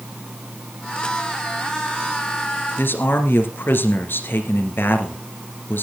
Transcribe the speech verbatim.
This army of prisoners taken in battle was